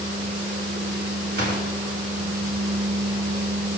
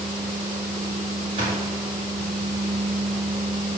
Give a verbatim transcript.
(no speech)